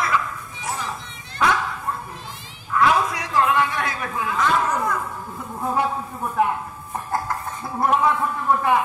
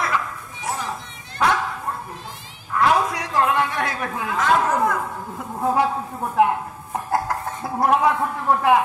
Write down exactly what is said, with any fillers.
ଆଉ ସେ ଦରବାଙ୍ଗରେ ହେଇପାରିବନି।